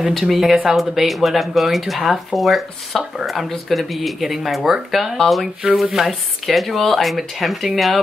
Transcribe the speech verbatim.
given to me. I guess I will debate what I'm going to have for supper. I'm just gonna be getting my work done, following through with my schedule. I'm attempting now